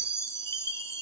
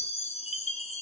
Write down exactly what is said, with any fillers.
(no speech)